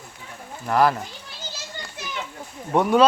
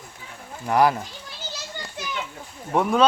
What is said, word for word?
না না বন্ধুরা